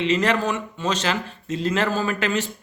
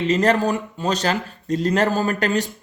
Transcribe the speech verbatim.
linear mo motion, the linear momentum is